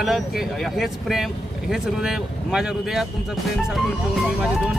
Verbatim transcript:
हेच प्रेम हेच हृदय माझ्या हृदयात तुमचं प्रेम साठवून ठेवून मी माझे दोन